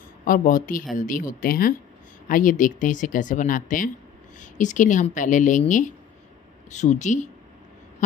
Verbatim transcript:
और बहुत ही हेल्दी होते हैं। आइए देखते हैं इसे कैसे बनाते हैं। इसके लिए हम पहले लेंगे सूजी।